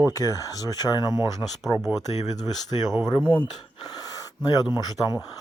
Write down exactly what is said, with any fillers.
роки, звичайно, можна спробувати і відвести його в ремонт. Ну, я думаю, що там